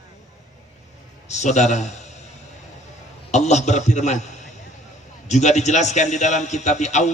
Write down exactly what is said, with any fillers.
Saudara, Allah berfirman, juga dijelaskan di dalam kitab